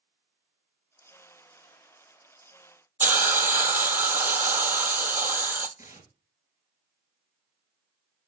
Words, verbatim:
(no speech)